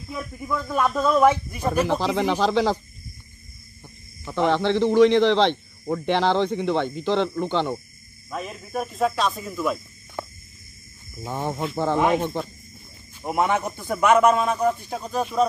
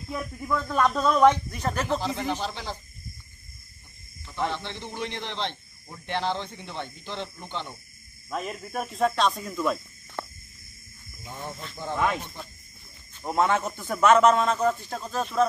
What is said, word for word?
কি আর পিটি পড়তে লাভ দাও ভাই দুইটা দেখো পারবেন না পারবেন না কথা ভাই আপনারা কিন্তু উড়োই নিয়ে যাবে ভাই ওর ড্যানা রয়েছে কিন্তু ভাই ভিতরে লুকানো ভাই এর ভিতর কিছু একটা আছে কিন্তু ভাই আল্লাহু আকবার আল্লাহু আকবার ও মানা করতেছে বারবার মানা করার চেষ্টা করতেছে তোরা